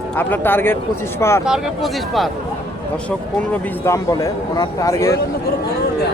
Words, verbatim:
আপনার টার্গেট পঁচিশ পার? টার্গেট পঁচিশ পার। দর্শক পনেরো বিশ দাম বলে, ওনার টার্গেট